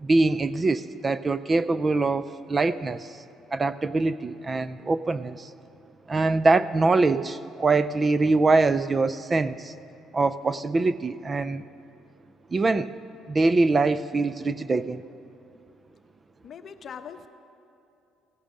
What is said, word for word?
being exists, that you're capable of lightness, adaptability, and openness. And that knowledge quietly rewires your sense of possibility, and even daily life feels rigid again. Maybe travel